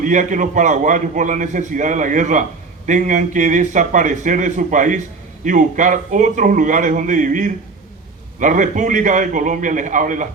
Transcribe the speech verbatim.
día que los paraguayos, por la necesidad de la guerra, tengan que desaparecer de su país y buscar otros lugares donde vivir, la República de Colombia les abre las